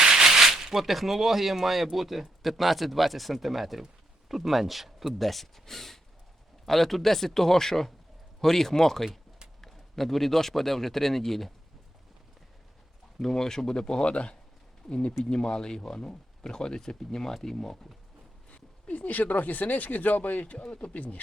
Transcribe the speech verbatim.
по технології має бути п'ятнадцять-двадцять сантиметрів. Тут менше, тут десять. Але тут десять того, що горіх мокрий. На дворі дощ паде вже три неділі. Думали, що буде погода, і не піднімали його. Ну, приходиться піднімати і мокрий. Пізніше трохи синички дзьобають, але то пізніше.